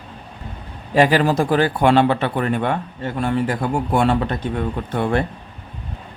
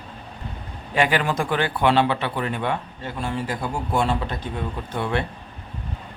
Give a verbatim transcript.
একের মতো করে খ নাম্বারটা করে নেবা। এখন আমি দেখাবো গ নাম্বারটা কীভাবে করতে হবে।